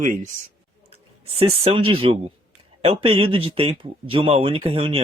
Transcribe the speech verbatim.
eles. Sessão de jogo. É o período de tempo de uma única reunião